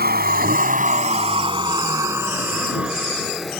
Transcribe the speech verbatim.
(no speech)